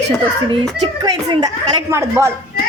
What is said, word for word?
ತೋರಿಸ್ತೀನಿ ಚಿಕ್ಕ ವಯಸ್ಸಿಂದ ಕಲೆಕ್ಟ್ ಮಾಡೋದು ಬಾಲ್